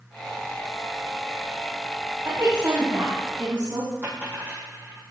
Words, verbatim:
I think so, that. It was so